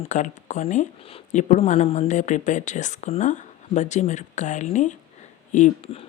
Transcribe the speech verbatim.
కలుపుకొని ఇప్పుడు మనం ముందే ప్రిపేర్ చేసుకున్న బజ్జీ మిరపకాయల్ని ఈ